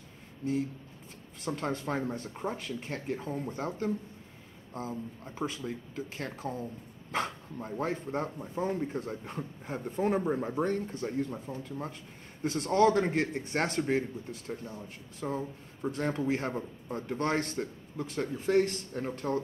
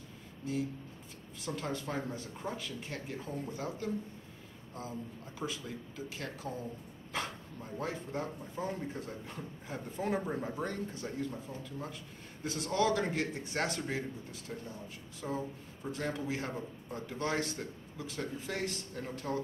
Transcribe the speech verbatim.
need sometimes find them as a crutch and can't get home without them. Um, I personally can't call my wife without my phone because I don't have the phone number in my brain because I use my phone too much. This is all going to get exacerbated with this technology. So, for example, we have a, a device that looks at your face and it'll tell